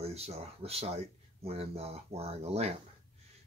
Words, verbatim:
always uh, recite when uh, wearing a lamp.